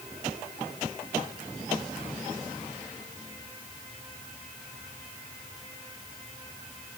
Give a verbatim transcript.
(no speech)